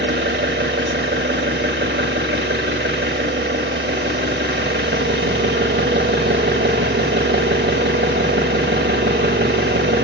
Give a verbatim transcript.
(no speech)